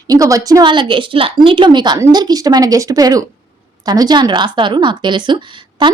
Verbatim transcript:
ఇంకా వచ్చిన వాళ్ళ గెస్టులు అన్నిట్లో మీకు అందరికి ఇష్టమైన గెస్ట్ పేరు తనుజ అని రాస్తారు, నాకు తెలుసు.